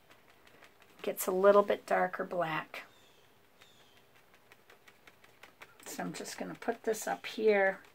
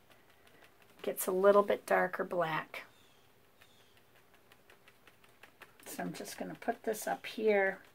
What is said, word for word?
gets a little bit darker black. So I'm just going to put this up here